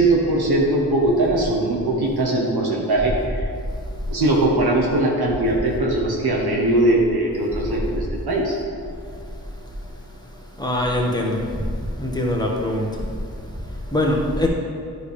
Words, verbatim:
por ciento bogotanas, son muy poquitas en porcentaje, si lo comparamos con la cantidad de personas que han venido de, de, de otras regiones del país. Ah, ya entiendo, entiendo la pregunta. Bueno, eh...